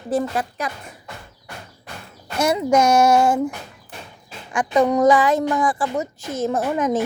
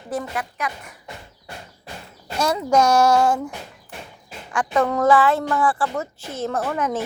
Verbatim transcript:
dim kat-kat. And then atong lay mga kabutsi mauna ni